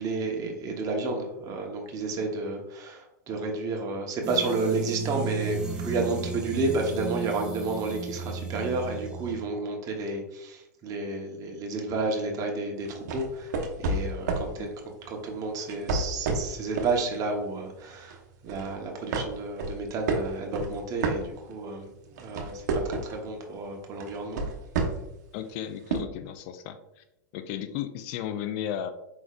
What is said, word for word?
lait et, et de la viande. Euh, donc ils essayent de, de réduire, euh, c'est pas sur le- l'existant, mais plus il y a de monde qui veut du lait, bah, finalement il y aura une demande en lait qui sera supérieure et du coup ils vont augmenter les, les, les- les élevages et les tailles des, des troupeaux. Et euh, quand, t'es- quand, quand on augmente ces, ces- ces élevages, c'est là où euh, la, la production de, de méthane euh, elle va augmenter et du coup euh, euh, c'est pas très très bon pour, euh, pour l'environnement. Ok, du coup, ok, dans ce sens-là. Ok, du coup, si on venait à